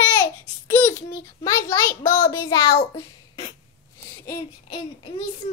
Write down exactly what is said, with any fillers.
Hey, excuse me, my light bulb is out. And, and I need some